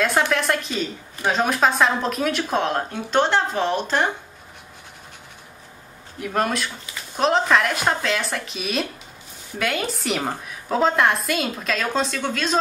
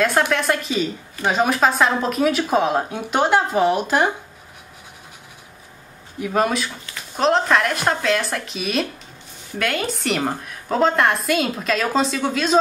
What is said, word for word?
Essa peça aqui, nós vamos passar um pouquinho de cola em toda a volta e vamos colocar esta peça aqui bem em cima. Vou botar assim, porque aí eu consigo visualizar